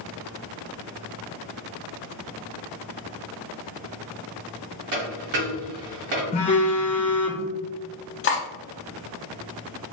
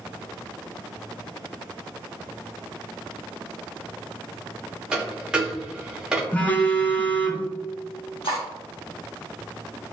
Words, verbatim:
(no speech)